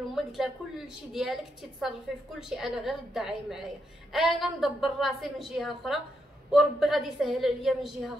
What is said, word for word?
هما قلت لها كلشي ديالك تتصرفي في كلشي، انا غير دعي معايا، انا ندبر راسي من جهه اخرى وربي غادي يسهل عليا من جهه